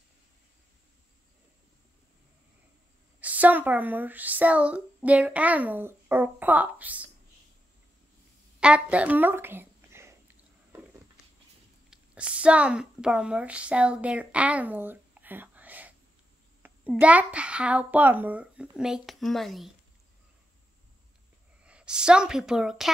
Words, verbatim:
Some farmers sell their animal or crops at the market. Some farmers sell their animal. That's how farmers make money. Some people